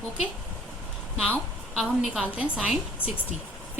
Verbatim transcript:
Okay, now अब हम निकालते हैं साइन सिक्सटी।